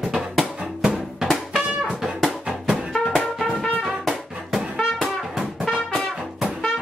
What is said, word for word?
(no speech)